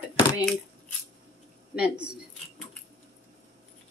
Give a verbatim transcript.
being minced.